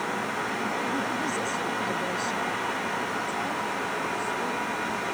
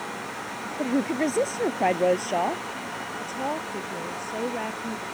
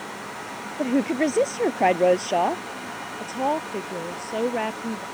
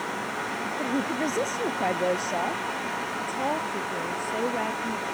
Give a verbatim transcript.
But who could resist her? Cried Rose Shaw. A tall figure, so wrapped in